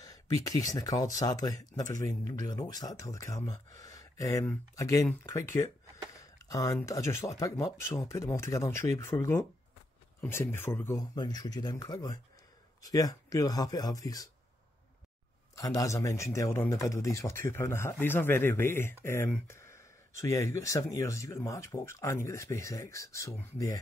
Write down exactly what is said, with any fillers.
recreasing the card, sadly. Never really, really noticed that till the camera. Um, again, quite cute. And I just thought I'd pick them up, so I'll put them all together and show you before we go. I'm saying before we go, not even showed you them quickly. So yeah, really happy to have these. And as I mentioned earlier on the video, these were two pounds a hat. These are very weighty. Um, so yeah, you've got seventy years, you've got the Matchbox, and you've got the SpaceX. So yeah,